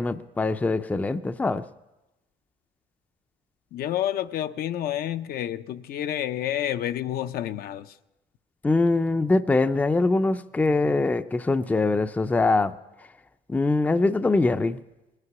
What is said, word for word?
me pareció excelente, ¿sabes? Yo lo que opino es que tú quieres eh, ver dibujos animados. Mm, depende, hay algunos que, que son chéveres, o sea, mm, ¿has visto Tom y Jerry?